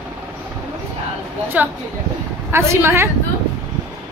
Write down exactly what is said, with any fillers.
চ আসছি মা, হ্যাঁ।